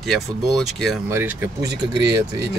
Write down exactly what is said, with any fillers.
Я в футболочке, Маришка пузико греет, видите?